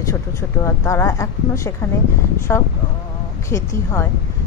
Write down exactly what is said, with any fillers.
ছোট ছোট, আর তারা এখনো সেখানে সব ক্ষেতি হয়।